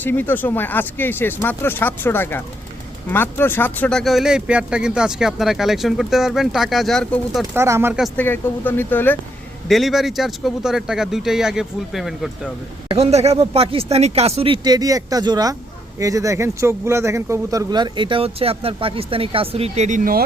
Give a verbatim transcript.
সীমিত সময় আজকেই শেষ, মাত্র সাতশো টাকা, মাত্র সাতশো টাকা হলে এই পেয়ারটা কিন্তু আজকে আপনারা কালেকশন করতে পারবেন। টাকা যার কবুতর তার, আমার কাছ থেকে কবুতর নিতে হলে ডেলিভারি চার্জ, কবুতরের টাকা দুইটাই আগে ফুল পেমেন্ট করতে হবে। এখন দেখাবো পাকিস্তানি কাসুরি টেডি একটা জোড়া। এই যে দেখেন চোখগুলা দেখেন কবুতরগুলার, এটা হচ্ছে আপনার পাকিস্তানি কাসুরি টেডি নর।